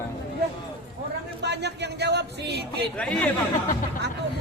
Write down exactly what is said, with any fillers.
Orangnya banyak yang jawab sih. Iya bang.